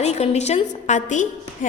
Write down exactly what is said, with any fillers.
सारी कंडीशंस आती है।